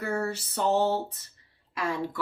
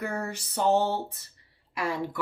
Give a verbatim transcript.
pepper, salt, and garlic.